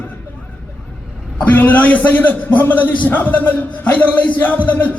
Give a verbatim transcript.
അഭിമന്യനായ Sayyid Muhammad Ali Shihab Thangal, Hyder Ali Shihab Thangal,